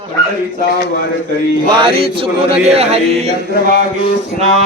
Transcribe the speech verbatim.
पंढरीचा वार करी वारी चुकून गे हरी चंद्रभागे स्नान